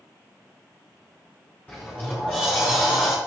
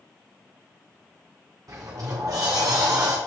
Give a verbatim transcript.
(no speech)